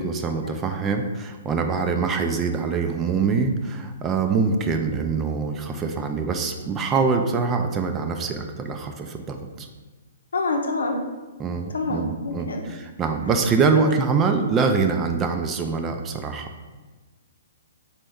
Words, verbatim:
إنسان متفهم وأنا بعرف ما حيزيد علي همومي. آه، ممكن إنه يخفف عني، بس بحاول بصراحة أعتمد على نفسي أكتر لأخفف الضغط. آه طبعًا، مم، طبعًا مم، مم. ممكن. نعم، بس خلال وقت العمل لا غنى عن دعم الزملاء بصراحة.